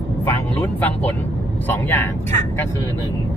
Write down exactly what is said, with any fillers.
ฟังลุ้นฟังผลสองอย่างก็คือหนึ่ง